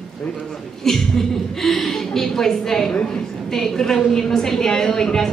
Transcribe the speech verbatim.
Y pues eh, de reunirnos el día de hoy. Gracias.